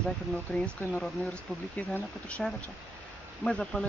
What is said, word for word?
Західноукраїнської Народної Республіки Євгена Петрушевича. Ми запалили